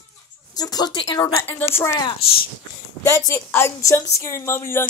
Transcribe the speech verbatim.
to put the internet in the trash. That's it. I'm jump scaring Mommy Lung.